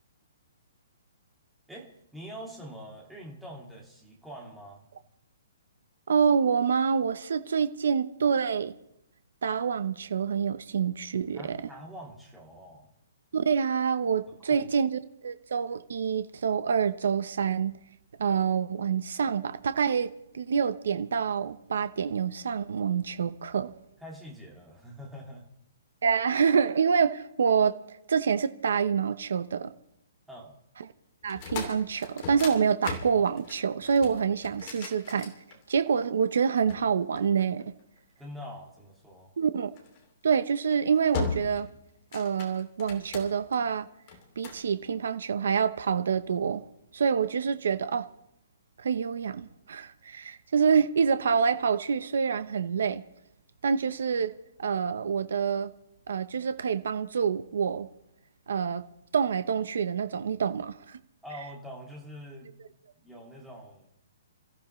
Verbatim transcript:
诶，你有什么运动的习惯吗？哦，我吗？我是最近对打网球很有兴趣啊，耶。打网球哦，对呀，我很酷。最近就是周一周二周三，呃，晚上吧，大概六点到八点有上网球课。太细节了。对啊，因为我之前是打羽毛球的，嗯，打乒乓球，但是我没有打过网球，所以我很想试试看。结果我觉得很好玩呢。真的哦，怎么说？嗯，对，就是因为我觉得，呃，网球的话，比起乒乓球还要跑得多，所以我就是觉得哦，可以有氧，就是一直跑来跑去，虽然很累，但就是呃，我的呃，就是可以帮助我呃动来动去的那种，你懂吗？啊，我懂，就是有那种。